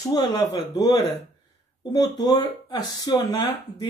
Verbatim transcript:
sua lavadora o motor acionar de